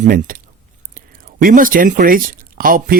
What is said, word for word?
We must encourage our people